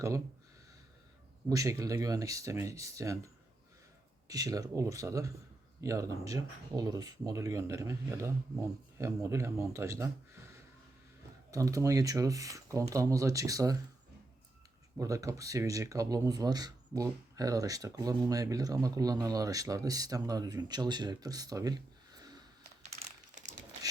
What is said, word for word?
Bakalım. Bu şekilde güvenlik sistemi isteyen kişiler olursa da yardımcı oluruz. Modül gönderimi ya da hem modül hem montajda. Tanıtıma geçiyoruz. Kontağımız açıksa burada kapı sivici kablomuz var. Bu her araçta kullanılmayabilir ama kullanılan araçlarda sistem daha düzgün çalışacaktır, stabil.